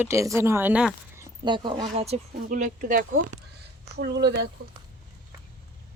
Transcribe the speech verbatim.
Tension হয় না। দেখো আমার গাছে ফুলগুলো একটু দেখো, ফুলগুলো দেখো